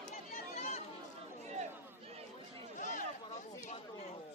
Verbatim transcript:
Parato fatto